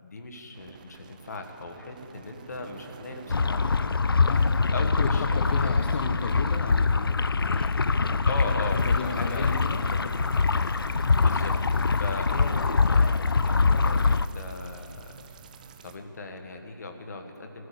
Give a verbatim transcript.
دي مش مش هتنفعك، أو حتّة إن أنت مش هتلاقي نفسك أو ممكن مش تفكّر فيها أصلًا كتجربة يعني آه، آه، تواجهها مرّة حاجة واحدة كده؟ بالضبط. فهي نفس الفكرة. أنت طَب أنت يعني هتيجي أو كده أو تتقدّم